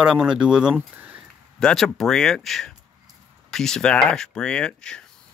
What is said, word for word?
what I'm gonna do with them. That's a branch, piece of ash branch.